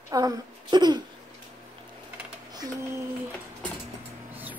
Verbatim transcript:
Um, he's